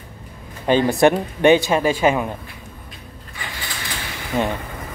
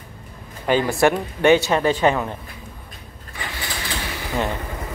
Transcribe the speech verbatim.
hay mà sấn đê che đê che không nè